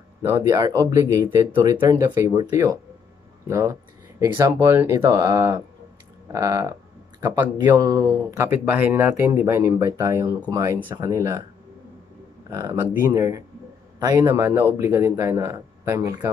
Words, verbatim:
no? They are obligated to return the favor to you, no? Example ito, ah uh, uh, kapag yung kapitbahay natin, di ba, in-invite tayong kumain sa kanila, uh, mag-dinner, tayo naman na obliga din tayo na time will come